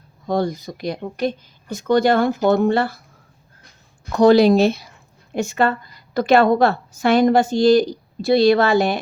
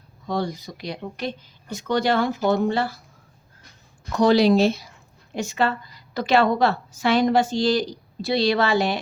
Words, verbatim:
Hall चुकी है। Okay, इसको जब हम फॉर्मूला खोलेंगे इसका तो क्या होगा, साइन बस ये जो ये वाले हैं